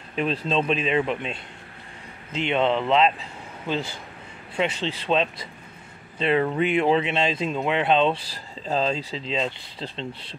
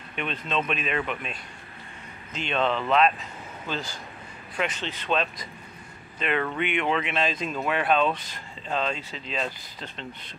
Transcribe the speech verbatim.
it was nobody there but me. The uh, lot was freshly swept. They're reorganizing the warehouse. Uh, he said, yeah, it's just been